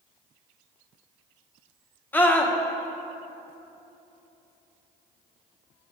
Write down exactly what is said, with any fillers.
Ah!